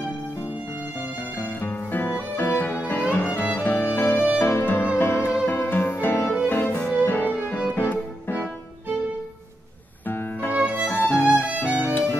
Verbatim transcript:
(no speech)